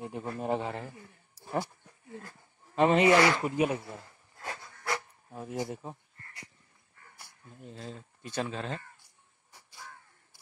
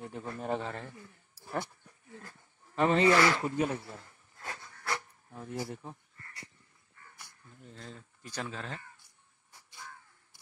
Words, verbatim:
ये देखो मेरा घर है, है? हम वहीं आगे कुड़िया लग गया है। और ये देखो ये किचन घर है।